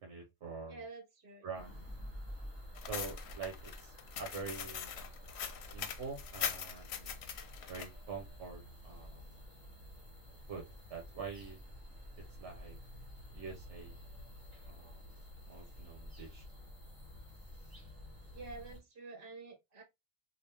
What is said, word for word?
and it for Yeah, that's true. rum. So like it's a very simple and very comfort uh, food. That's why it's like U S A um, most known dish. Yeah, that's true. And it,